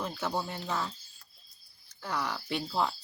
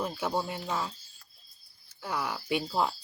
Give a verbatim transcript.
เพิ่นก็บ่แม่นว่าอ่าเป็นเพราะ